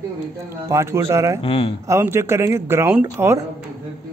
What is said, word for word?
पाँच वोल्ट आ रहा है। अब हम चेक करेंगे ग्राउंड और